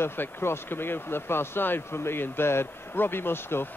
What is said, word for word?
Perfect cross coming in from the far side from Ian Baird. Robbie Mustoe